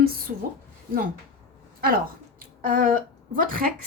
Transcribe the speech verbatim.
souvent. Non. Alors, euh, votre ex